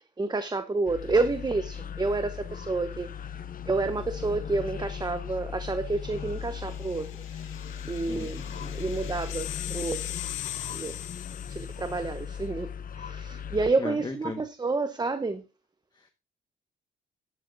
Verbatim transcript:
encaixar para o outro. Eu vivi isso. Eu era essa pessoa que... Eu era uma pessoa que eu me encaixava, achava que eu tinha que me encaixar para o outro. E, e mudava para o outro. E eu tive que trabalhar isso em mim. E aí eu É, eu conheci uma entendo. pessoa, sabe?